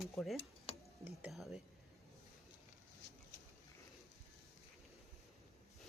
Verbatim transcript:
করে দিতে হবে।